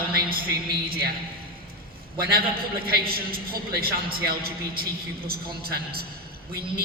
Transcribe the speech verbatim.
mainstream media. Whenever publications publish anti L G B T Q plus content, we need